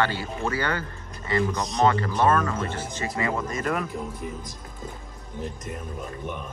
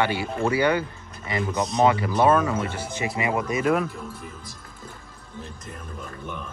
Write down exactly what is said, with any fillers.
Audio, and we've got Mike and Lauren, and we're just checking out what they're doing.